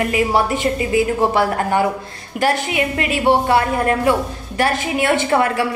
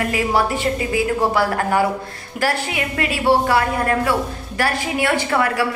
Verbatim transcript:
MLA Maddisetti Venugopal అన్నారు. Darsi MPDO కార్యాలయంలో దర్శి నియోజకవర్గంలో